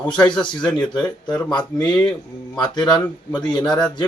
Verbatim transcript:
पावसाळीचा season येतोय तर मी माथेरानमध्ये येणाऱ्या जे